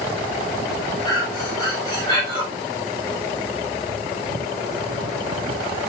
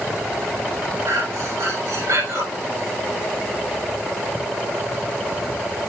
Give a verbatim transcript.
(no speech)